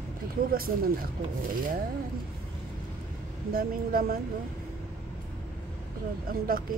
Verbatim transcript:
Naghugas naman ako. O, yan. Ang daming laman, no? Pero ang laki.